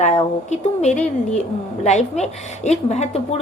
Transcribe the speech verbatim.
आया हो कि तुम मेरे लाइफ में एक महत्वपूर्ण